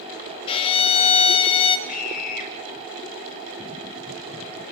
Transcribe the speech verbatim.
(no speech)